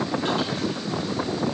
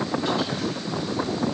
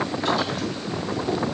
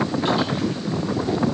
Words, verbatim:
(no speech)